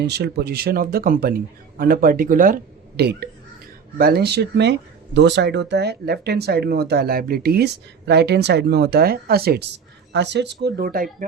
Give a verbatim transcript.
Financial position of the company on a particular date. Balance sheet में दो side होता है, लेफ्ट हैंड साइड में होता है लायबिलिटीज़, राइट हैंड साइड में होता है असेट्स। असेट्स को दो टाइप में